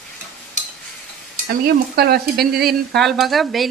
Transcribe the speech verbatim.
ನಮಗೆ ಮುಕ್ಕಾಲು ವಾಸಿ ಬೆಂದಿದೆ. ಇನ್ನು ಕಾಲು ಭಾಗ ಬೇಯಲಿ.